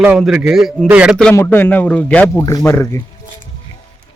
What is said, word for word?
வந்திருக்கு. இந்த இடத்துல மட்டும் என்ன ஒரு கேப் விட்டுருக்கு மாதிரி இருக்கு.